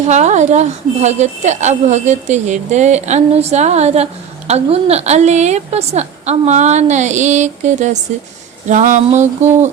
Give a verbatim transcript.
हारा भगत अभगत हृदय अनुसारा, अगुन अलेप अमान एक रस राम गो